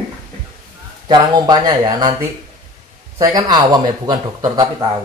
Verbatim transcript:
Cara ngompanya ya, nanti saya kan awam ya, bukan dokter tapi tahu.